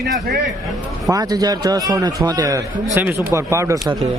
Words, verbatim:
પાંચ હજાર છસો ને છોતેર સેમી સુપર પાવડર સાથે